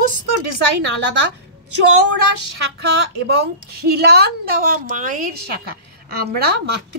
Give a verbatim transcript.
সমস্ত ডিজাইন আলাদা, চওড়া শাখা এবং খিলান দেওয়া মায়ের শাখা। আমরা মাতৃ